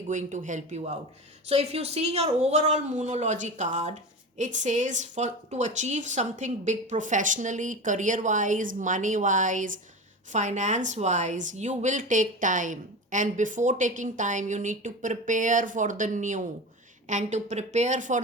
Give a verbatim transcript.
going to help you out. So if you see your overall Moonology card, it says for to achieve something big professionally, career-wise, money-wise, finance-wise, you will take time. And before taking time, you need to prepare for the new. And to prepare for